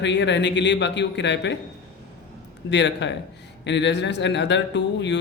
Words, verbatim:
रही है रहने के लिए, बाकी वो किराए पे दे रखा है। यानी रेजिडेंट्स एंड अदर टू